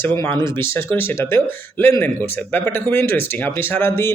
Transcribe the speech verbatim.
এবং মানুষ বিশ্বাস করে সেটাতেও লেনদেন করছে। ব্যাপারটা খুব ইন্টারেস্টিং। আপনি সারাদিন